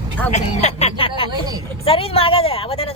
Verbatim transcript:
શરીર માંગે છે આ બધાને